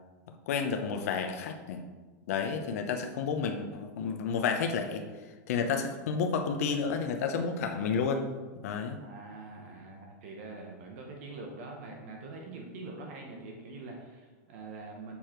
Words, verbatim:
Quen được một vài khách này, đấy, thì người ta sẽ không book mình, ừm, một vài khách lẻ thì người ta sẽ không book qua công ty nữa, thì người ta sẽ book thẳng mình luôn, đấy. À, à, thì ra là vẫn có cái chiến lược đó mà mà tui thấy nhiều cái chiến lược đó hay nha, thì, kiểu như là, à, là mình